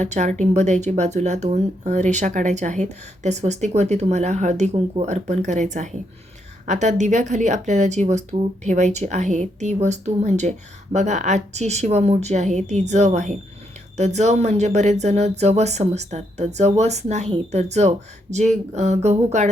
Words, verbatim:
चार टिंब द्यायची, बाजूला दोन रेषा काढायच्या आहेत. त्या स्वस्तिकवरती तुम्हाला हळदी कुंकू अर्पण करायचं आहे. आता दिव्याखाली आपल्याला जी वस्तू ठेवायची आहे ती वस्तू म्हणजे बघा, आजची शिवमूठ जी आहे ती जव आहे. तर जव म्हणजे बरेच जण जवस समजतात, तर जवस नाही तर जव, जे गहू काढ